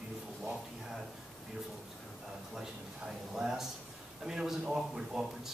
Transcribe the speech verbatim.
beautiful loft he had, a beautiful uh, collection of Italian glass. I mean, it was an awkward, awkward